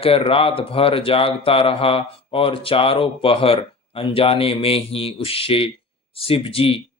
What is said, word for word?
कर रात भर जागता रहा और चारों पहर अनजाने में ही उससे शिवजी